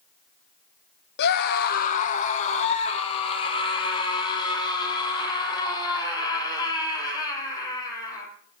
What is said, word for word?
(no speech)